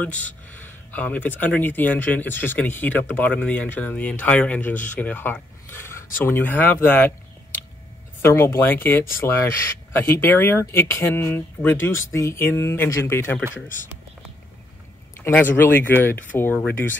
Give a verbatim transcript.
Um, if it's underneath the engine, it's just going to heat up the bottom of the engine, and the entire engine is just going to get hot. So when you have that thermal blanket slash a heat barrier, it can reduce the in-engine bay temperatures. And that's really good for reducing